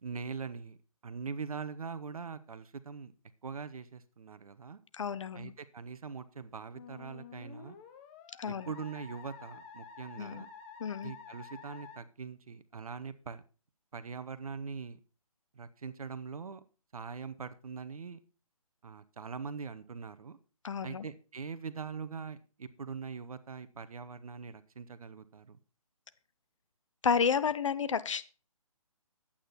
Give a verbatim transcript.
నేలని అన్ని విధాలుగా గూడా కలుషితం ఎక్కువగా జేసేస్తున్నారు గదా! అవునవును. అయితే కనీసం వచ్చే భావితరాలకైనా అవును. ఇప్పుడున్న యువత ముఖ్యంగా హ్మ్. హ్మ్. ఈ కలుషితాన్ని తగ్గించి, అలానే ప పర్యావరణాన్ని రక్షించడంలో సహాయం పడుతుందని ఆహ్, చాలామంది అంటున్నారు. అవును. అయితే ఏ విధాలుగా ఇప్పుడున్న యువత ఈ పర్యావరణాన్ని రక్షించగలుగుతారు? పర్యావరణాన్ని రక్షి